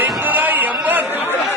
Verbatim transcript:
ಎಂಬತ್ತು